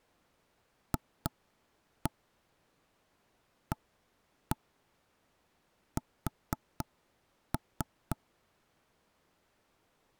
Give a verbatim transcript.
(no speech)